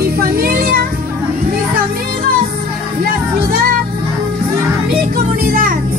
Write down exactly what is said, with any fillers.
Mi familia, mis amigos, la ciudad y mi comunidad.